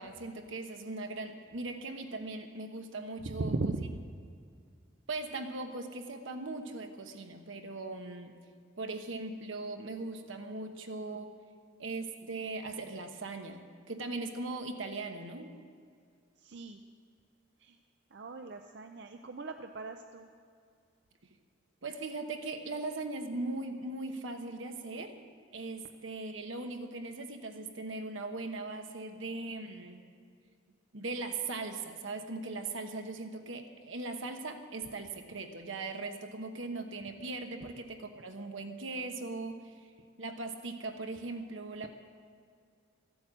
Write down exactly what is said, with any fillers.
Siento que esa es una gran... Mira que a mí también me gusta mucho cocinar. Pues tampoco es que sepa mucho de cocina, pero mm, por ejemplo me gusta mucho este hacer lasaña, que también es como italiano, ¿no? Sí. Ah, oh, lasaña. ¿Y cómo la preparas tú? Pues fíjate que la lasaña es muy, muy fácil de hacer. Este, lo único que necesitas es tener una buena base de, mm, de la salsa, ¿sabes? Como que la salsa, yo siento que en la salsa está el secreto. Ya de resto como que no tiene pierde porque te compras un buen queso, la pastica, por ejemplo, la